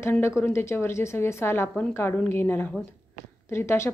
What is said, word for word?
थंड करून त्याच्यावरचे सगळे साल आपण काढून घेणार आहोत. तर इथं अशा